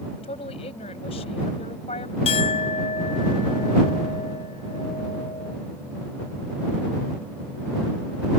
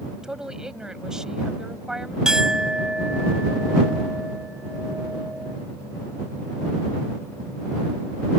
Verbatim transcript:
Totally ignorant, was she, of the requirements?